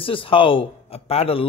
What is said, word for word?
This is how a paddle